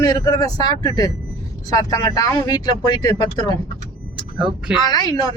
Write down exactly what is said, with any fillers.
இருக்கிறத சாப்பிட்டுட்டு சத்தங்கட்டாம வீட்டுல போயிட்டு பத்துரும். ஆனா இன்னொரு